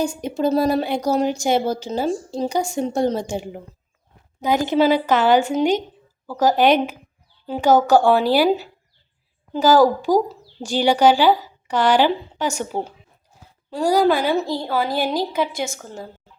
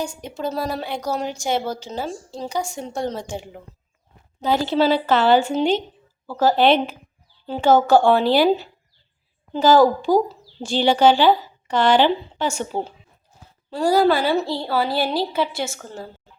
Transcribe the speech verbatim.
ఇప్పుడు మనం egg omelette చేయబోతున్నాం, ఇంకా సింపుల్ మెథడ్లో. దానికి మనకు కావాల్సింది ఒక ఎగ్, ఇంకా ఒక ఆనియన్, ఇంకా ఉప్పు, జీలకర్ర, కారం, పసుపు. ముందుగా మనం ఈ ఆనియన్ని కట్ చేసుకుందాం.